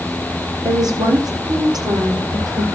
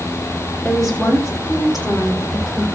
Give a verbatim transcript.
There was once upon a time a country